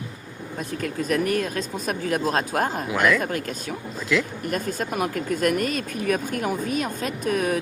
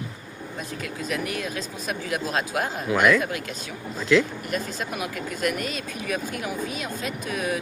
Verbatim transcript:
Passé quelques années responsable du laboratoire, ouais. de la fabrication. Okay. Il a fait ça pendant quelques années et puis il lui a pris l'envie en fait euh,